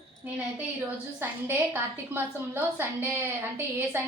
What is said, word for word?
నేనైతే ఈరోజు సండే కార్తీక మాసంలో సండే అంటే ఏ సండే